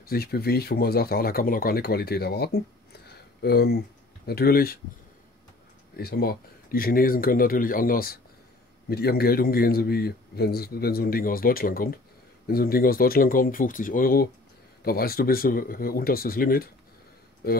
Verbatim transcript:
sich bewegt, wo man sagt, ah, da kann man noch keine Qualität erwarten. Ähm, natürlich, ich sag mal, die Chinesen können natürlich anders mit ihrem Geld umgehen, so wie wenn, wenn so ein Ding aus Deutschland kommt. Wenn so ein Ding aus Deutschland kommt, fünfzig Euro, da weißt du, bist du äh, unterstes Limit. Äh,